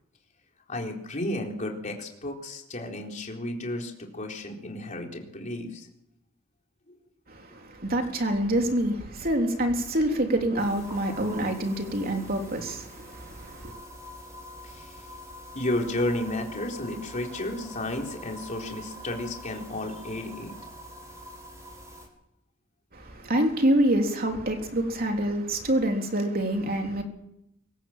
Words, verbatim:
I agree, and good textbooks challenge readers to question inherited beliefs. That challenges me since I'm still figuring out my own identity and purpose. Your journey matters, literature, science, and social studies can all aid it. I'm curious how textbooks handle students' well being and mental